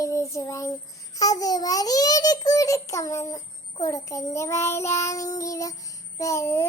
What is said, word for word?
അത് വഴിയടി കൊടുക്കണം കൊടുക്കന്റെ വയലാണെങ്കിലും വെള്ളം